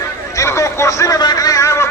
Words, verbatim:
जिनको कुर्सी में बैठनी है वो